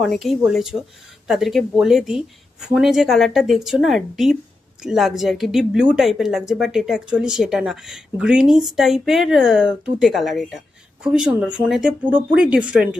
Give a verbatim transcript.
অনেকেই বলেছো, তাদেরকে বলে দিই, ফোনে যে কালারটা দেখছো না ডিপ লাগছে আর কি, ডিপ ব্লু টাইপের লাগছে, বাট এটা অ্যাকচুয়ালি সেটা না, গ্রিনিশ টাইপের তুতে কালার। এটা খুবই সুন্দর, ফোনেতে পুরোপুরি ডিফারেন্ট।